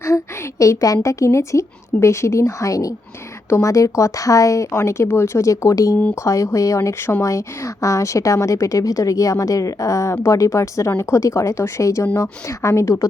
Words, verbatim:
এই প্যান্টটা কিনেছি বেশি দিন হয়নি। তোমাদের কথায় অনেকে বলছো যে কোডিং ক্ষয় হয়ে অনেক সময় সেটা আমাদের পেটের ভেতরে গিয়ে আমাদের বডি পার্টসের অনেক ক্ষতি করে, তো সেই জন্য আমি দুটো